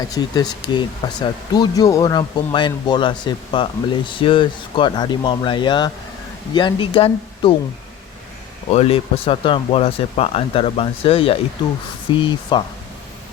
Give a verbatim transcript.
Cerita sikit pasal tujuh orang pemain bola sepak Malaysia skuad Harimau Melaya yang digantung oleh Persatuan Bola Sepak Antarabangsa iaitu FIFA.